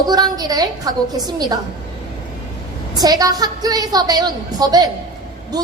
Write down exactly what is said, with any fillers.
억울한 길을 가고 계십니다. 제가 학교에서 배운 법은